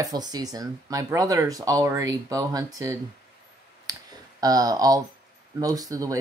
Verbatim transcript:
rifle season. My brother's already bow hunted uh, all most of the way